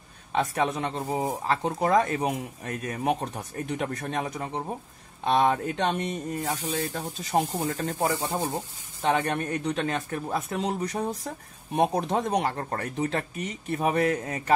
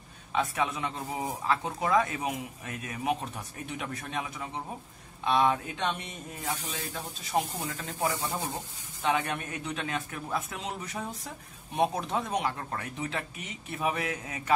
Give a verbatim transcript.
আজকে আলোচনা করব আকর করা এবং এই যে মকরধ্বজ, এই দুইটা বিষয় নিয়ে আলোচনা করব। আর এটা আমি আসলে এটা হচ্ছে শঙ্খমূল, এটা নিয়ে পরে কথা বলবো। তার আগে আমি এই দুইটা নিয়ে আজকের আজকের মূল বিষয় হচ্ছে মকরধ্বজ এবং আকর করা, এই দুইটা কি, কিভাবে